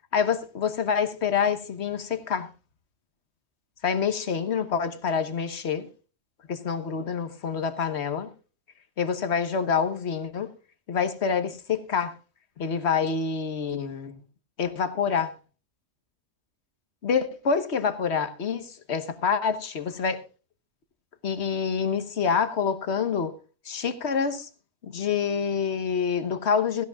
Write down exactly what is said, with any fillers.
Aí você vai esperar esse vinho secar. Você vai mexendo, não pode parar de mexer, porque senão gruda no fundo da panela. E aí você vai jogar o vinho e vai esperar ele secar. Ele vai evaporar. Depois que evaporar isso, essa parte, você vai iniciar colocando xícaras de, do caldo de